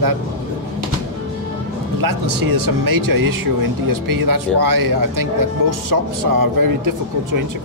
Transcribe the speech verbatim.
that latency is a major issue in D S P. That's yeah. why I think that most subs are very difficult to integrate.